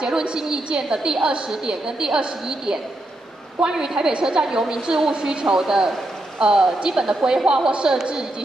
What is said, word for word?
结论性意见的第二十点跟第二十一点，关于台北车站游民置物需求的呃基本的规划或设置以及